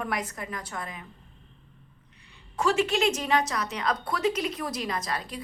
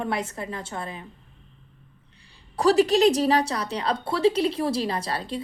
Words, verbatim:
Compromise करना चाह रहे हैं, खुद के लिए जीना चाहते हैं। अब खुद के लिए क्यों जीना चाह रहे हैं? क्योंकि